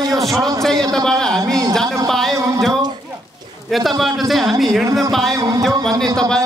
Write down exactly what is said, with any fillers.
यो सडक चाहिँ यताबाट हामी जान पाए हुन्थ्यो, यताबाट चाहिँ हामी हिँड्न पाए हुन्थ्यो भन्ने तपाईँ